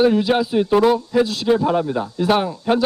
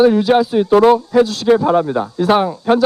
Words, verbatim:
유지할 수 있도록 해주시길 바랍니다. 이상 현장